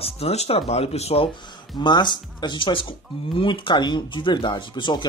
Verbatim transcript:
bastante trabalho, pessoal, mas a gente faz com muito carinho, de verdade. O pessoal quer